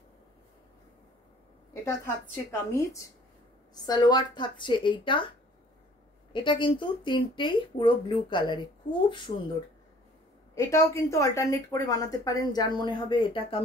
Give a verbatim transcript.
এটা থাকছে কামিজ, সালোয়ার থাকছে এইটা। এটা কিন্তু তিনটেই পুরো ব্লু কালারে, খুব সুন্দর। এটাও কিন্তু অল্টারনেট করে বানাতে পারেন, যার মনে হবে এটা